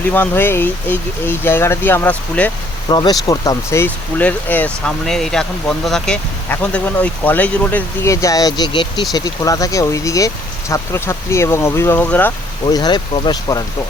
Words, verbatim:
পল্লীবান্ধ হয়ে এই এই এই জায়গাটা দিয়ে আমরা স্কুলে প্রবেশ করতাম। সেই স্কুলের সামনে এটা এখন বন্ধ থাকে। এখন দেখবেন ওই কলেজ রোডের দিকে যায় যে গেটটি সেটি খোলা থাকে, ওই দিকে ছাত্রছাত্রী এবং অভিভাবকরা ওই ধারে প্রবেশ করেন। তো